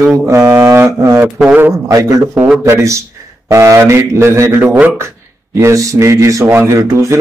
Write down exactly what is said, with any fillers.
to uh, uh, four, I equal to four, that is uh, need less than equal to work. Yes, need is one zero two zero.